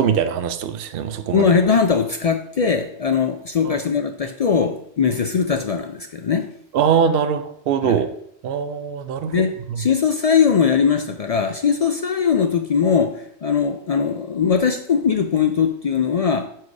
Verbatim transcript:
みたいな話ってことですよね、もうそこまで。まあ、ヘッドハンターを使って、あの、紹介してもらった人を面接する立場なんですけどね。ああ、なるほど。ね、ああ、なるほど。で、新卒採用もやりましたから、新卒採用の時も、あの、あの、私の見るポイントっていうのは、